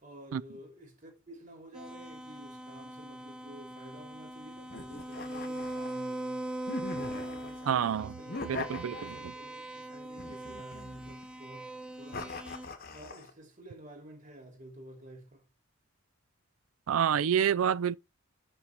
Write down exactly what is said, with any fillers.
और हुँ, हुँ। स्ट्रेस भी इतना हो जाते हैं कि उस काम से मतलब जो फ़ायदा होना चाहिए था वो भी फ़ायदा नहीं हो पा रहा है। और पैसा भी हाँ, खर्च करने बिल्कुल, लगते हैं बिल्कुल। तो मतलब दिखाई नहीं कैसे जा रहा है, मतलब बहुत थोड़ा स्ट्रेसफुल एनवायरनमेंट है आजकल तो वर्क लाइफ का। हाँ, ये बात बिल